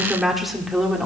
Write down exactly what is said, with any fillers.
your mattress and pillow and